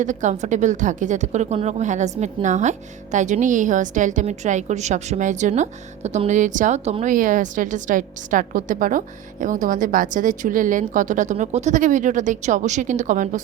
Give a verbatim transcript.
যাতে কমফোর্টেবল থাকে, যাতে করে কোনো রকম হ্যারাসমেন্ট না হয়, তাই জন্যই এই হেয়ার স্টাইলটা আমি ট্রাই করি সবসময়ের জন্য। তো তোমরা যদি চাও তোমরাও এই হেয়ার স্টাইলটা স্টার্ট করতে পারো। এবং তোমাদের বাচ্চাদের চুলের লেন্থ কতটা, তোমরা কোথা থেকে ভিডিওটা দেখছো অবশ্যই কিন্তু কমেন্ট বক্স